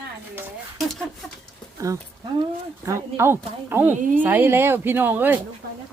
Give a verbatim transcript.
เอาเอาเอาเอาใส่แล้วพี่น้องเอ้ย